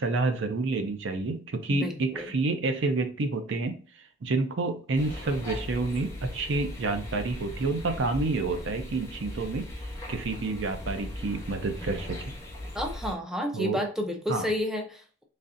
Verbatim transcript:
सलाह ज़रूर लेनी चाहिए क्योंकि एक बिल्कुल। सीए ऐसे व्यक्ति होते हैं जिनको इन सब विषयों में अच्छी जानकारी होती है। उनका काम ही ये होता है कि इन चीज़ों में किसी भी व्यापारी की मदद कर सकें। हाँ, हाँ, हाँ, ये तो बात तो बिल्कुल हाँ, सही है।